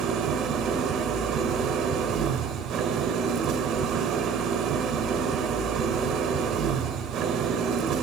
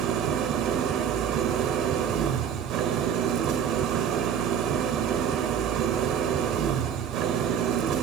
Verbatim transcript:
(no speech)